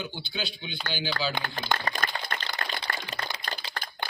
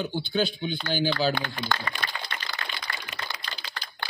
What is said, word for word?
उत्कृष्ट police line है Barmer police line.